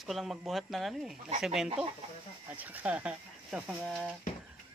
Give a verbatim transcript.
ko lang magbuhat ng ano eh, ng semento at saka sa mga